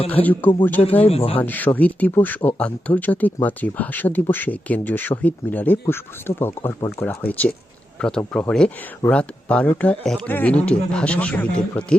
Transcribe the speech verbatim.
যথাযোগ্য মর্যাদায় মহান শহীদ দিবস ও আন্তর্জাতিক মাতৃভাষা দিবসে কেন্দ্রীয় শহীদ মিনারে পুষ্পস্তবক অর্পণ করা হয়েছে। প্রথম প্রহরে রাত বারোটা এক মিনিটে ভাষা শহীদদের প্রতি